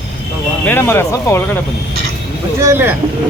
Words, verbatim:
Madam ಅವರೇ ಸ್ವಲ್ಪ ಒಳಗಡೆ ಬನ್ನಿ.